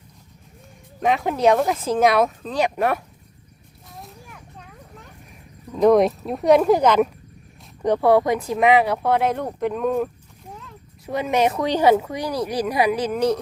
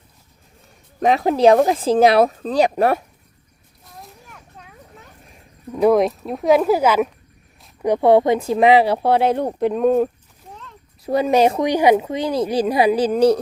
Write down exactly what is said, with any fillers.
มาคนเดียวมันก็สิเงาเงียบเนาะโดยอยู่เพื่อนคือกันเพื่อพอเพิ่นชิมากกับพ่อได้ลูกเป็นมูส่วนแม่คุยหันคุยนี่ลินหันลินนี่